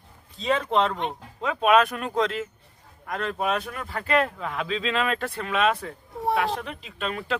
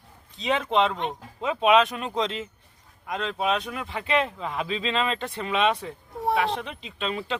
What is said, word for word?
কি আর করবো, ওই পড়াশুনো করি, আর ওই পড়াশোনার ফাঁকে হাবিবি নামে একটা সেমলা আছে, তার সাথে টিকটক মিকটক